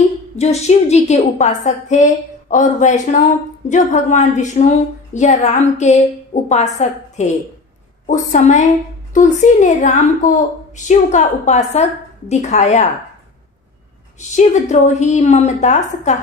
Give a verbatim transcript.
जो शिव जी के उपासक थे और वैष्णव जो भगवान विष्णु या राम के उपासक थे। उस समय तुलसी ने राम को शिव का उपासक दिखाया। शिव द्रोही ममदास कहा